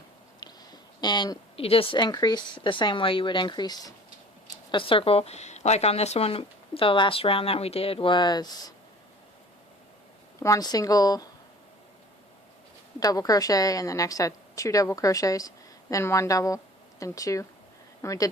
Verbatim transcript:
And you just increase the same way you would increase a circle. Like on this one, the last round that we did was one single double crochet, and the next had two double crochets, then one double, then two, and we did